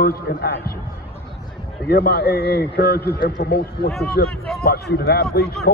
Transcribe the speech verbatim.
and action. The M I A A encourages and promotes sportsmanship by student athletes,